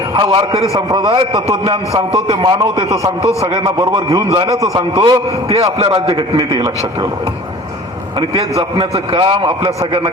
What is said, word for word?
हा वारकरी संप्रदाय तत्वज्ञान सांगतो, ते मानवतेचं सांगतो, सगळ्यांना बरोबर घेऊन जाण्याचं सांगतो, ते आपल्या राज्यघटनेत हे लक्षात ठेवलं पाहिजे आणि ते जपण्याचं काम आपल्या सगळ्यांना